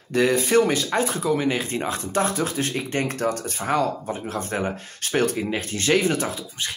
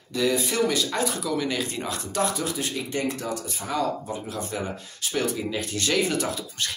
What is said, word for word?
De film is uitgekomen in negentien achtentachtig, dus ik denk dat het verhaal wat ik nu ga vertellen speelt in negentien zevenentachtig of misschien